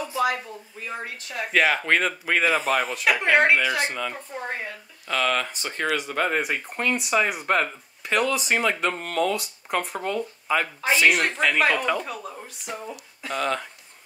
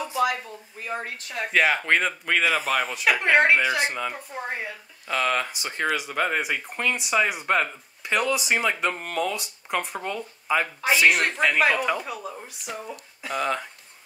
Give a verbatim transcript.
Bible. We already checked. Yeah, we did. We did a Bible check. we already There's checked none. beforehand. Uh, so here is the bed. It is a queen size bed. Pillows seem like the most comfortable I've I seen in any hotel. I usually bring my own pillows, so. Uh,